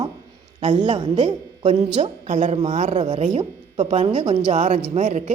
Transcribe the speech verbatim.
நல்லா வந்து கொஞ்சம் கலர் மாறுற வரையும் இப்போ பாருங்கள் கொஞ்சம் ஆரஞ்சு மாதிரி இருக்குது.